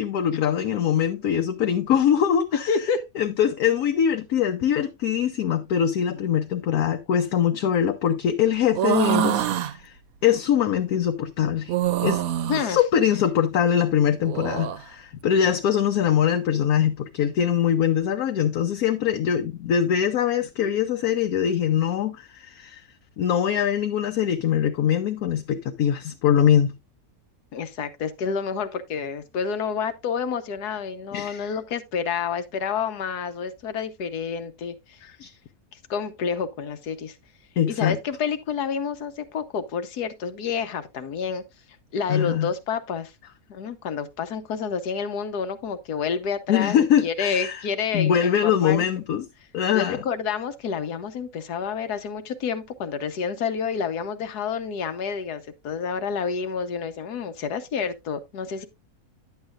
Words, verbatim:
involucrado en el momento y es súper incómodo. Entonces es muy divertida, es divertidísima, pero sí la primera temporada cuesta mucho verla porque el jefe oh. de ellos es sumamente insoportable. Oh. Es súper insoportable en la primera temporada. Oh. Pero ya después uno se enamora del personaje porque él tiene un muy buen desarrollo. Entonces siempre, yo desde esa vez que vi esa serie, yo dije, no, no voy a ver ninguna serie que me recomienden con expectativas, por lo mismo. Exacto, es que es lo mejor porque después uno va todo emocionado y no, no es lo que esperaba, esperaba más o esto era diferente. Es complejo con las series. Exacto. ¿Y sabes qué película vimos hace poco? Por cierto, es vieja también, la de los dos papas. ¿No? Cuando pasan cosas así en el mundo, uno como que vuelve atrás, quiere, quiere vuelve a los momentos. Nos recordamos que la habíamos empezado a ver hace mucho tiempo, cuando recién salió, y la habíamos dejado ni a medias, entonces ahora la vimos y uno dice, mmm, ¿será cierto? No sé si